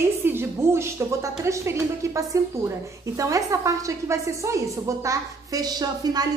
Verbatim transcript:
Esse de busto eu vou estar transferindo aqui para a cintura. Então essa parte aqui vai ser só isso. Eu vou estar fechando, finalizando